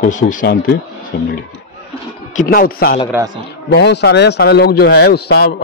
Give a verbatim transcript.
को सुख शांति सब मिलेगी। कितना उत्साह लग रहा है सर? बहुत सारे सारे लोग जो है उत्साह